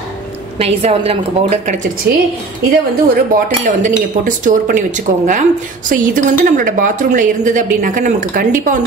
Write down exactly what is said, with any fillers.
நைஸா வந்து நமக்கு பவுடர் கிடைச்சிருச்சு. இதை வந்து ஒரு பாட்டில்ல வந்து நீங்க போட்டு ஸ்டோர் பண்ணி வச்சுக்கோங்க. ஸோ இது வந்து நம்மளோட பாத்ரூம்ல இருந்தது அப்படின்னாக்கா நமக்கு கண்டிப்பா வந்து